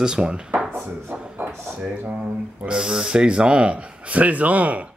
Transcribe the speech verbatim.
This one. It says Saison, whatever. Saison. Saison.